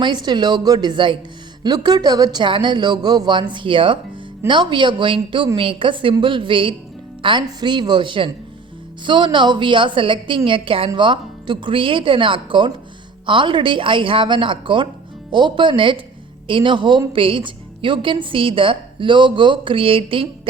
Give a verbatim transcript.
logo design. Look at our channel logo once here. Now we are going to make a simple weight and free version. So now we are selecting a Canva to create an account. Already I have an account. Open it. In a home page, you can see the logo creating